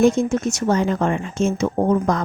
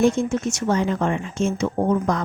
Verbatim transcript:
কিন্তু কিছু বায়না করে না, কিন্তু ওর বাবা